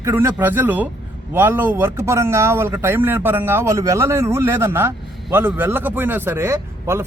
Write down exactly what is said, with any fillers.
ఇక్కడ ఉన్న ప్రజలు వాళ్ళు వర్క్ పరంగా వాళ్ళకి టైం లేని పరంగా వాళ్ళు వెళ్ళలేని రూల్ లేదన్నా. వాళ్ళు వెళ్ళకపోయినా సరే వాళ్ళ